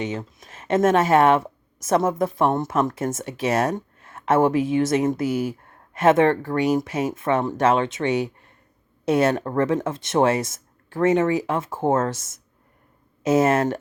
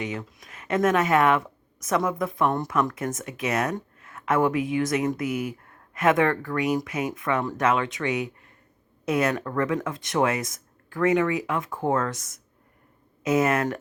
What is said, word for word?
you. And then I have some of the foam pumpkins again. I will be using the Heather Green paint from Dollar Tree and Ribbon of Choice, greenery, of course, and